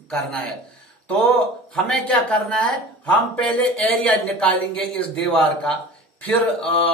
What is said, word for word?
करना है। तो हमें क्या करना है, हम पहले एरिया निकालेंगे इस दीवार का, फिर